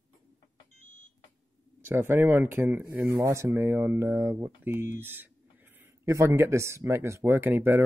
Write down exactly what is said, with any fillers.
So if anyone can enlighten me on uh, what these, if I can get this, make this work any better,